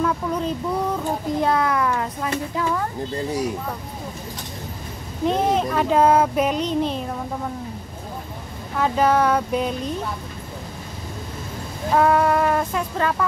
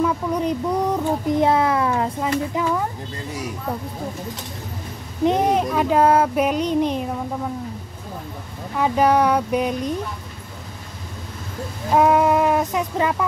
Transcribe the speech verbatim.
lima puluh ribu rupiah. Selanjutnya Om, ini belly. Bagus tuh. Ini belly, belly. Ada belly nih teman-teman. Ada belly. Uh, size berapa